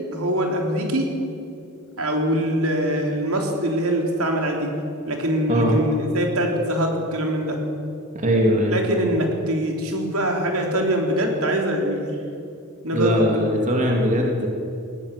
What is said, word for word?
هو الامريكي او المصري اللي هي اللي بتستعمل عادي، لكن اه. لكن زي بتاعت بيتزا هات والكلام من ده. ايوه ايوه. لكن انك ت- تشوف بقى حاجه ايطاليان بجد، عايزه نجرب لا، كده. ايطاليا بجد